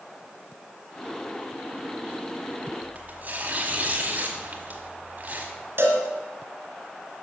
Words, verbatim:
(no speech)